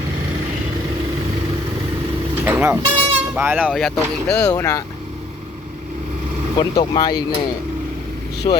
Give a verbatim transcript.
แข็งแล้วสบายแล้วอย่าตกอีกเด้อนะฝนตกมาอีกนี่ช่วย